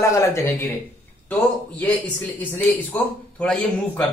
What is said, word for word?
अलग अलग जगह गिरे, तो ये इसलिए इसलिए इसको थोड़ा ये मूव कर